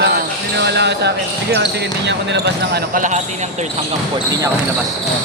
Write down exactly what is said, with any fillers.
Niniwala ka sa akin. Sige, sige, hindi niya ako nilabas ng ano, kalahati ng third hanggang fourth. Hindi niya ako nilabas.